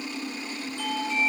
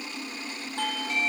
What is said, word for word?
(no speech)